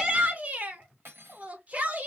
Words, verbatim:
Get out here! We'll kill